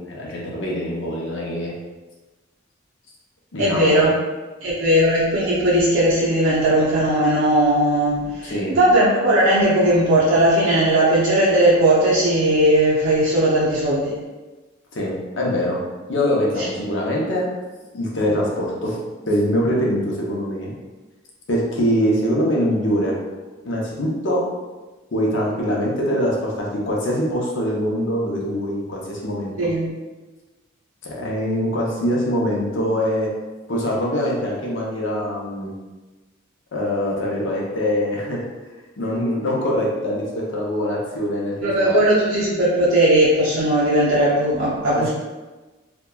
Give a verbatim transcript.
che te lo vedi un po', non è che È diciamo, vero, è vero, e quindi poi rischieresti di diventare un fenomeno. sì, Vabbè, ma quello neanche poco importa, alla fine nella peggiore delle ipotesi fai solo tanti soldi. sì, è vero. Io avevo pensato sicuramente il teletrasporto per il mio preferito, secondo me, perché secondo me è il migliore. Innanzitutto puoi tranquillamente teletrasportarti in qualsiasi posto del mondo dove tu vuoi, in qualsiasi momento. Sì. Cioè, in qualsiasi momento e puoi usarlo ovviamente anche in maniera, mh, eh, tra virgolette, non, non corretta rispetto alla popolazione, nel senso Vabbè, quello tutti i superpoteri possono diventare abu- abusivi.